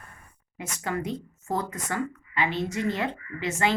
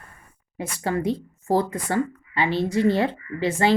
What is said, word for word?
Next come the fourth sum. An engineer designs